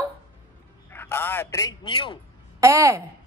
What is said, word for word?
Ah, três mil? É.